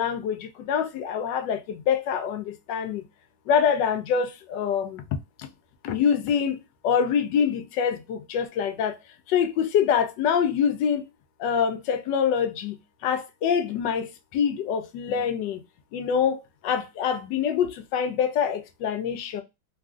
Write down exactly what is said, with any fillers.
language, you could now see I will have like a better understanding rather than just um using or reading the textbook just like that. So you could see that now using um, technology has aided my speed of learning. You know, I've, I've been able to find better explanation